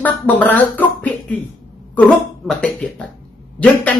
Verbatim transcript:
bắt bầm ra cướp phiệt kỳ cướp mà tệ phiệt tận dân căn